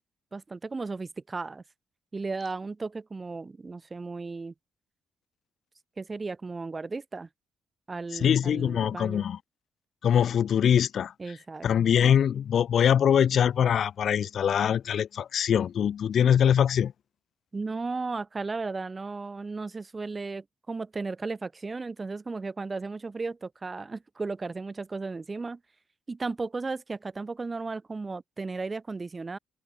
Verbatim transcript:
bastante como sofisticadas y le da un toque como, no sé, muy, ¿qué sería? Como vanguardista al, Sí, sí, al como, baño. como, como futurista. Exacto. También vo- voy a aprovechar para, para instalar calefacción. ¿Tú, tú tienes calefacción? No, acá la verdad no, no se suele como tener calefacción, entonces como que cuando hace mucho frío toca colocarse muchas cosas encima y tampoco sabes que acá tampoco es normal como tener aire acondicionado.